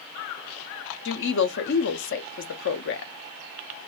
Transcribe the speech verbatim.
Do evil for evil's sake was the program.